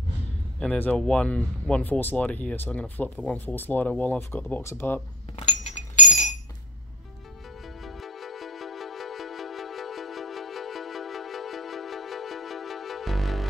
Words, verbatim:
and there's a one one four slider here, so I'm going to flip the one four slider while I've got the box apart.